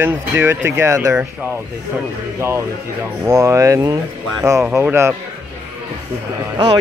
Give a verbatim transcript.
Do it together. One. Oh, hold up. Oh.